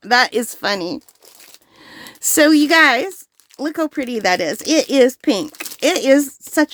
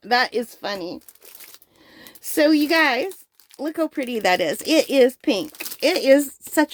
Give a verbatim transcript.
That is funny. So you guys, look how pretty that is. It is pink. It is such